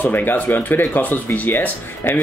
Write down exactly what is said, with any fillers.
So Vanguards, we're on Twitter, Cosmos V G S, and